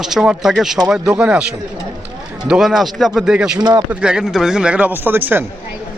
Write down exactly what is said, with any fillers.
Customer থাকে সবাই দোকানে আসুন, দোকানে আসলে আপনি দেখে শুনে আপনি র্যাকেট নিতে পারেন। র্যাকেটের অবস্থা দেখছেন,